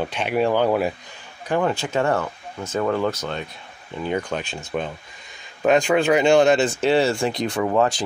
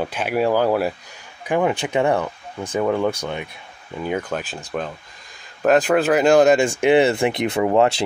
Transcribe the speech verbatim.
tag me along. I want to kind of want to check that out and see what it looks like in your collection as well. But as far as right now, that is it. Thank you for watching.